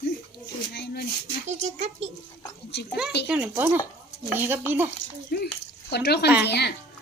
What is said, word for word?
Sinain mo ni. Chikapi. Chikapi. Ikaw na po na. Ngigap ina. Kontrol kan siya.